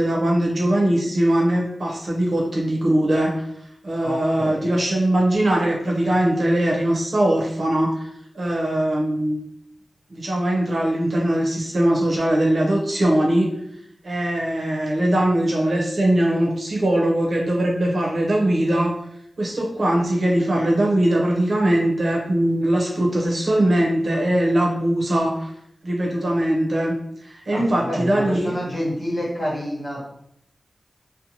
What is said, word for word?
Da quando è giovanissimo a me passa di cotte e di crude. Eh, ti lascio immaginare che praticamente lei è rimasta orfana, ehm, diciamo entra all'interno del sistema sociale delle adozioni e le danno, diciamo, le assegnano uno psicologo che dovrebbe farle da guida. Questo qua, anziché di farle da guida, praticamente mh, la sfrutta sessualmente e la abusa ripetutamente. E infatti da lì... È una persona gentile e carina.